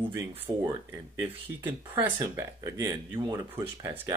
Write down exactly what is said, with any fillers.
moving forward. And if he can press him back, again, you want to push Pascal